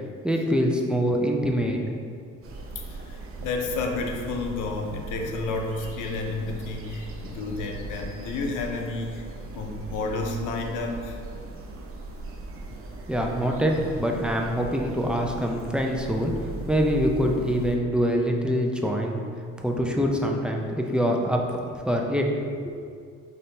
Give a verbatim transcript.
It feels more intimate. That's a beautiful goal. It takes a lot of skill and empathy to do that well. Do you have any um, models lined up? Yeah, noted, but I'm hoping to ask some friends soon. Maybe we could even do a little joint photo shoot sometime if you're up for it.